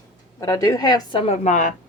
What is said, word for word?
But I do have some of my